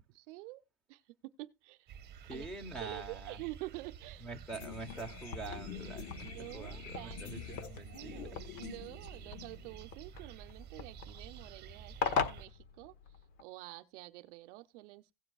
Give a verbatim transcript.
Sí. Sí, nada. Me, está, me estás jugando, Dani. Me estás jugando. Me estás diciendo mentiras. No, los autobuses normalmente de aquí de Morelia hacia México o hacia Guerrero suelen